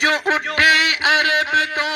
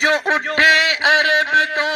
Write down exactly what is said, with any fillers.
जो उठे अरब तो